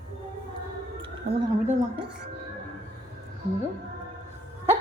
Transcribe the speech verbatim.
কেমন হামিদুর মাকে হামিদুর